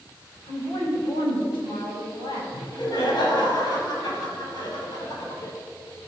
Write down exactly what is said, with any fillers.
I'm going to warn you, Harry, what?